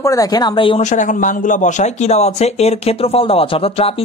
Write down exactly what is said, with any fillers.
করে দেখেন আমরা এই অনুসারে এখন মানগুলো বসাই। কি দেওয়া আছে, এর ক্ষেত্রফল দেওয়া আছে অর্থাৎ